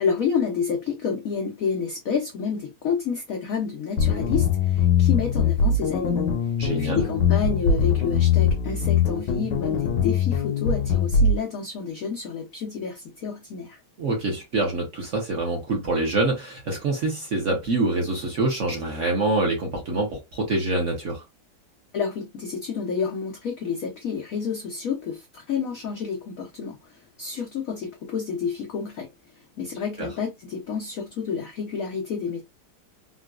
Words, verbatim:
Alors oui, on a des applis comme I N P N Espèce ou même des comptes Instagram de naturalistes qui mettent en avant ces animaux. Et puis des Génial. campagnes avec le hashtag insectes en ville ou même des défis photos attirent aussi l'attention des jeunes sur la biodiversité ordinaire. Ok, super, je note tout ça, c'est vraiment cool pour les jeunes. Est-ce qu'on sait si ces applis ou réseaux sociaux changent vraiment les comportements pour protéger la nature? Alors oui, des études ont d'ailleurs montré que les applis et les réseaux sociaux peuvent vraiment changer les comportements, surtout quand ils proposent des défis concrets. Mais c'est vrai que Super. l'impact dépend surtout de la régularité des méthodes.